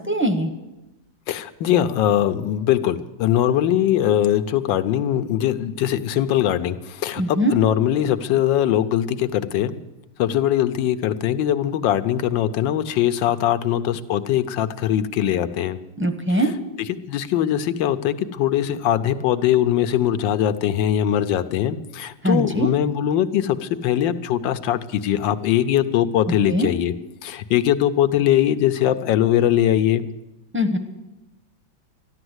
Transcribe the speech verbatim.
सकते हैं ये? जी हाँ, अ, बिल्कुल। नॉर्मली अ, जो गार्डनिंग ज जैसे सिंपल गार्डनिंग, हुँ, अब हुँ। नॉर्मली सबसे ज़्यादा लोग गलती क्या करते हैं, सबसे बड़ी गलती ये करते हैं कि जब उनको गार्डनिंग करना होता है ना, वो छह, सात, आठ, नौ, दस पौधे एक साथ खरीद के ले आते हैं। ओके। ठीक है? जिसकी वजह से क्या होता है कि थोड़े से आधे पौधे उनमें से मुरझा जाते हैं या मर जाते हैं। हाँ तो जी। मैं बोलूँगा कि सबसे पहले आप छोटा स्टार्ट कीजिए। आप एक या दो पौधे ओके। लेके आइए। एक या दो पौधे ले आइए, जैसे आप एलोवेरा ले आइए। हुँ, हुँ।